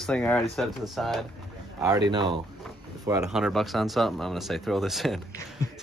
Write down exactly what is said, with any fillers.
thing, I already set it to the side. I already know if we're at a hundred bucks on something, I'm gonna say throw this in.